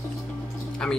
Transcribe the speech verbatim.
I mean,